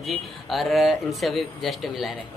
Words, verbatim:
जी और इनसे अभी जस्ट मिला रहे।